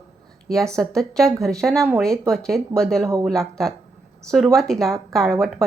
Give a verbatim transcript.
या सततच्या घर्षणामुळे त्वचेत बदल होऊ लागतात. सुरुवातीला काळवटपणा